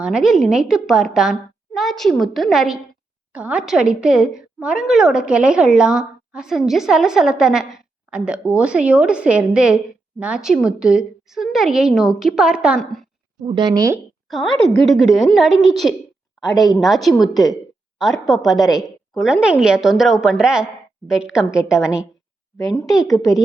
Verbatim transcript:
மனதில் நினைத்து பார்த்தான் நாச்சிமுத்து நரி. காற்றடித்து மரங்களோட கிளைகள்லாம் அசைஞ்சு சலசலத்தன. அந்த ஓசையோடு சேர்ந்து நாச்சிமுத்து சுந்தரியை நோக்கி பார்த்தான். உடனே காடு கிடுகிடுன்னு நடுங்கிச்சு. அடை நாச்சிமுத்து, அற்ப பதரே, குழந்தைங்களையா தொந்தரவு பண்ற? வெட்கம் கெட்டவனே, வெண்டைக்கு பெரிய